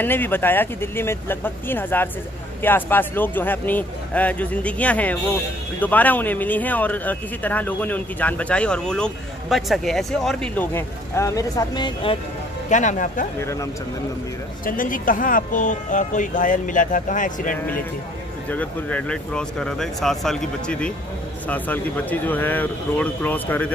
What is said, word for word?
ने भी बताया कि दिल्ली में लगभग तीन हज़ार से के आसपास लोग जो हैं अपनी जो ज़िंदगियां हैं वो दोबारा उन्हें मिली हैं और किसी तरह लोगों ने उनकी जान बचाई और वो लोग बच सके। ऐसे और भी लोग हैं मेरे साथ में। क्या नाम है आपका? मेरा नाम चंदन गंभीर है। चंदन जी, कहाँ आपको कोई घायल मिला था, कहाँ एक्सीडेंट मिली थी? जगतपुर रेड लाइट क्रॉस कर रहा था, एक सात साल की बच्ची थी। सात साल की बच्ची जो है रोड क्रॉस कर रही थी।